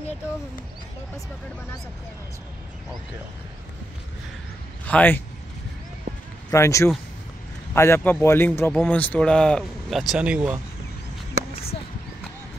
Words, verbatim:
ये तो वापस पकड़ बना सकते हैं मैच में। Okay okay. हाय प्रांशु, आज आपका बॉलिंग परफॉर्मेंस थोड़ा अच्छा नहीं हुआ।